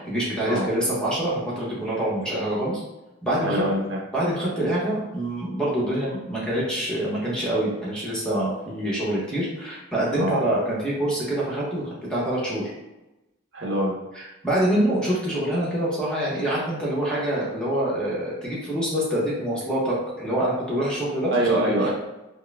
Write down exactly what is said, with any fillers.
الجيش بتاعي لسه كان لسه في عشرة، فالفترة دي كلها طبعًا ما فيش أي حاجة خالص. بعد ما أيوه، خدت أيوه فاهم. بعد ما خدت الإعفا امم، برضه الدنيا ما كانتش ما كانتش أوي، ما كانش لسه في شغل كتير، فقدمت آه. على كان في كورس كده فاخدته خدت بتاع تلات شهور. حلو أوي. بعد منه شُفت شغلانة كده بصراحة يعني إيه، عارف أنت اللي هو حاجة اللي هو آآ، تجيب فلوس بس تأديك مواصلاتك، اللي هو أنا كنت باروح الشغل ده في نفس أيوه، الوقت أيوه، أيوه.